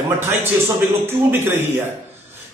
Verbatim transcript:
मिठाई छह सौ रुपए किलो क्यों बिक रही है?